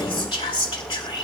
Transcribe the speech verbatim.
is just a dream.